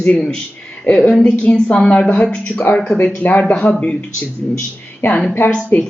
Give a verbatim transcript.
çizilmiş. Öndeki insanlar daha küçük, arkadakiler daha büyük çizilmiş. Yani perspektif